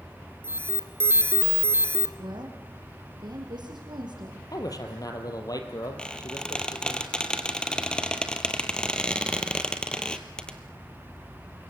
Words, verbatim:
Well, then this is Wednesday. I wish I was not a little white girl.